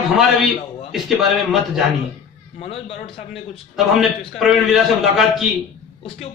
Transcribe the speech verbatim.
हमारा भी इसके बारे में मत जानिए। मनोज बारोट साहब ने कुछ, तब हमने प्रवीण वीरा से मुलाकात की, उसके